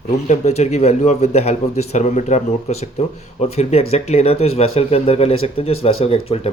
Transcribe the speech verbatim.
room temperature की value आप with the help of this thermometer आप नोट कर सकते हो, और फिर भी एग्जैक्ट लेना है तो इस वेसल के अंदर का ले सकते हो जो इस वेसल का एक्चुअल